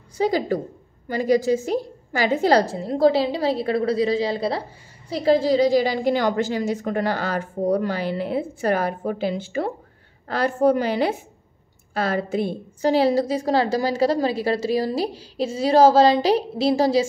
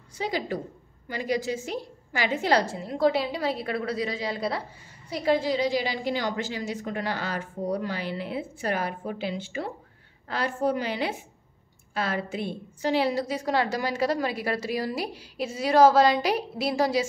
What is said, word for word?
So ఇక్కడ two మనకి వచ్చేసి మ్యాట్రిక్స్ ఇలా వచ్చింది. ఇంకోటి ఏంటి మనకి ఇక్కడ కూడా జీరో చేయాలి కదా. సో ఇక్కడ జీరో చేయడానికి నేను ఆపరేషన్ ఏం తీసుకుంటున్నా, are four minus sorry are four tends to are four minus are three. So నేను ఎందుకు తీసుకున్నా అర్థమైంది కదా. మనకి ఇక్కడ త్రీ ఉంది, ఇది జీరో అవ్వాలంటే దీంతో చేస్తే